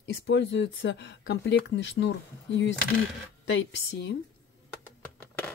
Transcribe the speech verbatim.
используется комплектный шнур ю эс би Type-C.